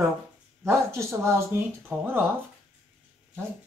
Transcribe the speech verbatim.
So that just allows me to pull it off. Okay.